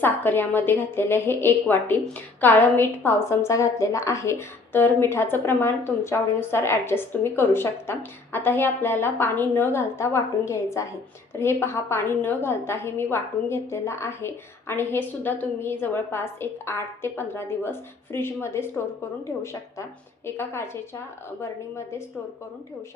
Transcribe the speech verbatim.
साखर यामध्ये घातलेले आहे एक वाटी, काळं मीठ पाव चमचा घातलेला आहे। तर मिठाचं प्रमाण तुमच्या आवडीनुसार ॲडजस्ट तुम्ही करू शकता। आता हे आपल्याला पाणी न घालता वाटून घ्यायचं आहे। तर हे पहा, पाणी न घालता हे मी वाटून घेतलेलं आहे आणि हे सुद्धा तुम्ही जवळपास एक आठ ते पंधरा दिवस फ्रीजमध्ये स्टोर करून ठेवू शकता। एका काचेच्या बरणीमध्ये स्टोर करून ठेवू शकता।